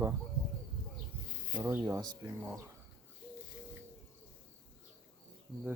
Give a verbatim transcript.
Роя спіймав.